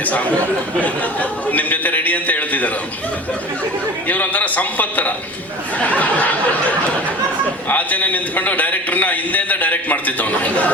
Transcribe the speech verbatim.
Song ನಿಮ್ಮ ಜೊತೆ ready ಅಂತ ಹೇಳ್ತಿದ್ದಾರೆ. ಇವ್ರೊಂಥರ ಸಂಪತ್ತರ ಆಚೆನೆ ನಿಂತ್ಕೊಂಡು ಡೈರೆಕ್ಟರ್ನ ಹಿಂದೆಯಿಂದ ಡೈರೆಕ್ಟ್ ಮಾಡ್ತಿದ್ದವನು.